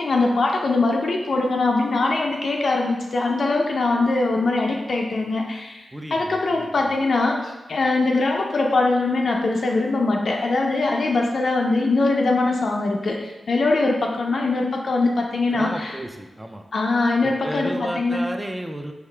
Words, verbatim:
அந்த பாட்ட கொஞ்சம் மறுபடியும் போடுங்கண்ணா அப்படின்னு நானே வந்து கேட்க ஆரம்பிச்சுட்டேன். அந்த அளவுக்கு நான் வந்து ஒரு மாரி அடிக்ட் ஆயிட்டேங்க. புரியுது. அதுக்கப்புறம் வந்து பார்த்தீங்கன்னா, அ இந்த கிராமப்புற பாடல்களுமே நான் பெருசா விரும்ப மாட்டேன். அதாவது அதே பஸ்ல தான் வந்து இன்னொரு விதமான சாங் இருக்கு. மெலோடி ஒரு பக்கம்னா, இன்னொரு பக்கம் வந்து பார்த்தீங்கன்னா, கிராம போயசி. ஆமா. ஆ இன்னொரு பக்கம் வந்து பார்த்தீங்கன்னா, "ஒத்தருவ தாரே ஒரு